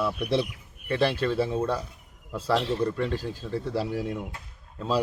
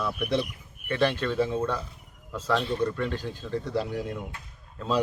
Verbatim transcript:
పెద్దలకు కేటాయించే విధంగా కూడా స్థానిక ఒక రిప్రజెంటేషన్ ఇచ్చినట్టయితే దాని మీద నేను ఎంఆర్